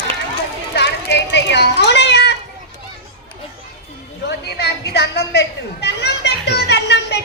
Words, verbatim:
దానం చేయండి అయ్యా. అవునయ్యా. జ్యోతి మ్యామ్ కి దండం పెట్టు. దండం పెట్టు దండం పెట్టు.